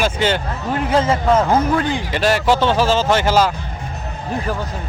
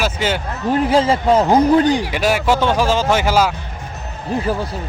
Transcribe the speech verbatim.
আজকে হুমগুড়ি এটা কত বছর যাবত হয় খেলা? দুইশো বছর।